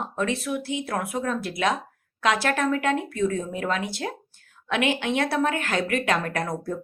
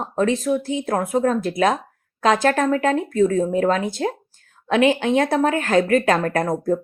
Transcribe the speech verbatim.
અઢીસો થી ત્રણસો ગ્રામ જેટલા કાચા ટામેટાની પ્યુરી ઉમેરવાની છે અને અહીંયા તમારે હાઇબ્રિડ ટામેટાનો ઉપયોગ